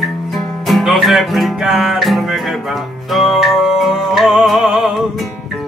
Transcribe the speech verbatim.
No sé explicar, no me queda todo.